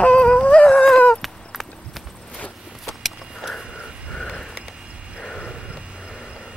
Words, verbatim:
(no speech)